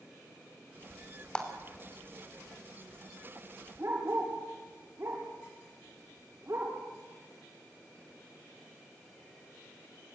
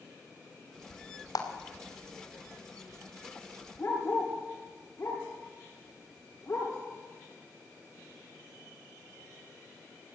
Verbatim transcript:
(no speech)